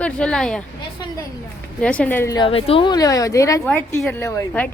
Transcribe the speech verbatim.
ચલાયા લેસન્ડરી લો. લેસન્ડરી લો. હવે તું હું લેવાયો જયરાજ? વ્હાઈટ ટી-શર્ટ લેવાયો.